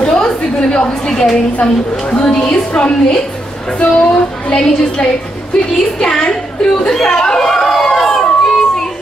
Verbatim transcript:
You're going to be obviously getting some goodies from it. So let me just like quickly scan through the crowd.